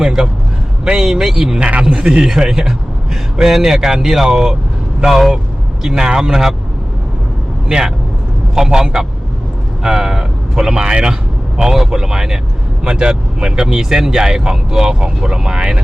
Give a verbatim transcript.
เหมือนกับไม่ไม่อิ่มน้ำนาทีอะไรเงี้ยเพราะฉะนั้นเนี่ยการที่เราเรากินน้ำนะครับเนี่ยพร้อมๆกับผลไม้เนาะพร้อมกับผลไม้เนี่ยมันจะเหมือนกับมีเส้นใยของตัวของผลไม้นะ